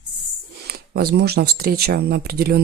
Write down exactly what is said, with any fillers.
Возможно, встреча на определенный